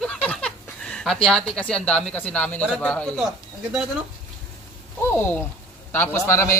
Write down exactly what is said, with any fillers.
Hati-hati kasi ang dami kasi namin sa bahay. Ang ganda na ito, no? Oo. Tapos para may